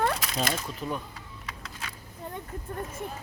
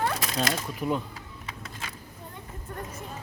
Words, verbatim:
He, kutulu. Sana kutulu çek.